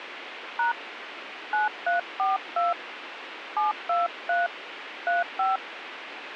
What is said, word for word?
(no speech)